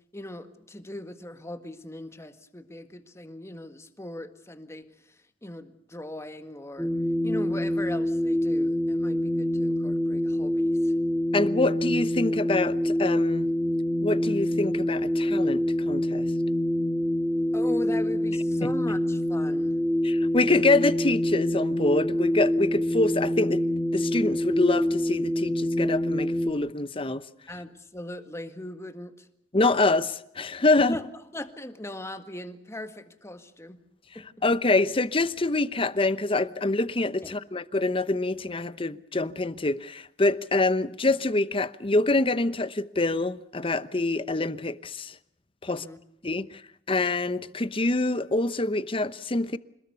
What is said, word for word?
you know, to do with their hobbies and interests would be a good thing, you know, the sports and the, you know, drawing or, you know, whatever else they do. It might be good to incorporate hobbies. And what do you think about, um, what do you think about a talent contest? Oh, that would be so much fun. We could get the teachers on board. We got, we could force, I think that the students would love to see the teachers get up and make a fool of themselves. Absolutely. Who wouldn't? Not us. No, I'll be in perfect costume. Okay, so just to recap then, because I'm looking at the time, I've got another meeting I have to jump into. But um, just to recap, you're going to get in touch with Bill about the Olympics possibility. Mm-hmm. And could you also reach out to Cynthia